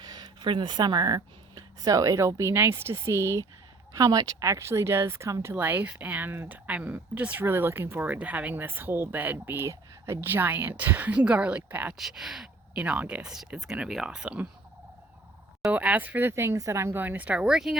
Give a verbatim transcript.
for the summer. So it'll be nice to see how much actually does come to life, and I'm just really looking forward to having this whole bed be a giant garlic patch in August. It's gonna be awesome. So as for the things that I'm going to start working